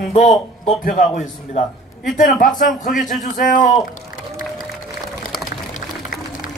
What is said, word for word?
도 높여가고 있습니다. 이때는 박수 한번 크게 쳐주세요.